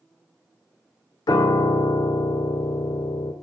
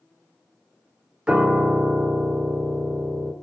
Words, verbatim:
(no speech)